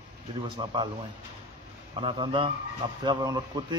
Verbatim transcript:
Je dis que ce n'est pas loin. En attendant, on a travaillé de l'autre côté.